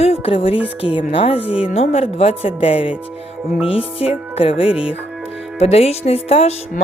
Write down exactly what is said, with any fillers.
В Криворізькій гімназії номер двадцять дев'ять в місті Кривий Ріг. Педагогічний стаж